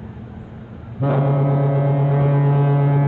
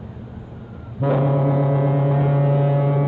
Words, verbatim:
(no speech)